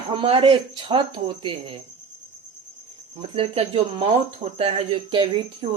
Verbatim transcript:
हमारे छत होते हैं, मतलब क्या जो माउथ होता है, जो कैविटी